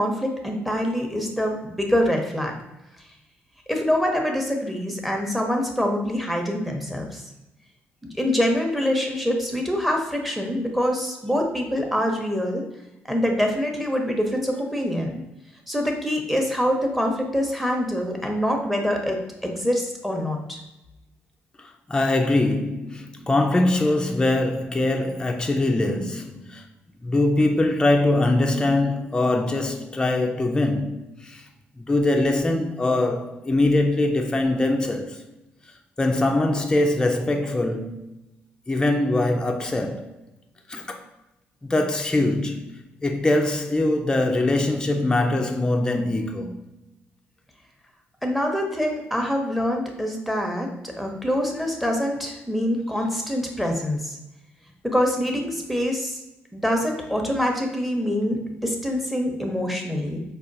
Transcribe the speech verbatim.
conflict entirely is the bigger red flag. If no one ever disagrees and someone's probably hiding themselves. In genuine relationships, we do have friction because both people are real and there definitely would be difference of opinion. So the key is how the conflict is handled and not whether it exists or not. I agree. Conflict shows where care actually lives. Do people try to understand or just try to win? Do they listen or immediately defend themselves? When someone stays respectful, even while upset, that's huge. It tells you the relationship matters more than ego. Another thing I have learned is that uh, closeness doesn't mean constant presence because needing space doesn't automatically mean distancing emotionally.